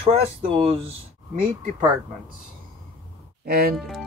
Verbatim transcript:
trust those meat departments. And